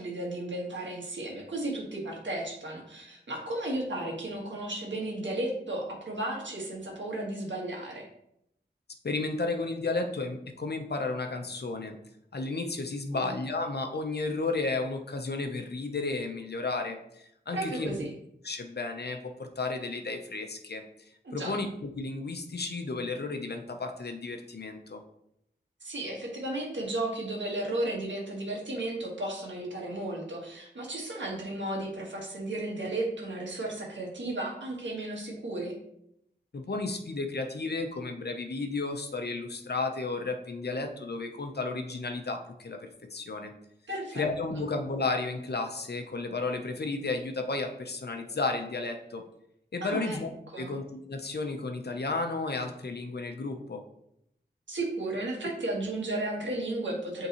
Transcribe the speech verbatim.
l'idea di inventare insieme, così tutti partecipano. Ma come aiutare chi non conosce bene il dialetto a provarci senza paura di sbagliare? Sperimentare con il dialetto è è come imparare una canzone. All'inizio si Ah, sbaglia, ma ogni errore è un'occasione per ridere e migliorare. Anche proprio chi non così. conosce bene può portare delle idee fresche. Già. Proponi giochi linguistici dove l'errore diventa parte del divertimento. Sì, effettivamente giochi dove l'errore diventa divertimento possono aiutare molto, ma ci sono altri modi per far sentire il dialetto una risorsa creativa anche ai meno sicuri? Proponi sfide creative come brevi video, storie illustrate o rap in dialetto dove conta l'originalità più che la perfezione. Creare un Perfetto. vocabolario in classe con le parole preferite aiuta poi a personalizzare il dialetto e Ah, valorizzare le ecco. contaminazioni con italiano e altre lingue nel gruppo. Sicuro, in effetti aggiungere altre lingue potrebbe